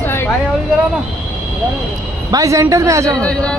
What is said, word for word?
भाई सेंटर में आ जाओ।